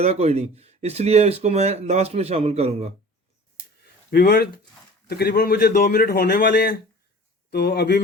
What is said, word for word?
कोई नहीं, इसलिए इसको मैं लास्ट में शामिल करूँगा। व्यूअर तकरीबन मुझे दो मिनट होने वाले हैं, तो अभी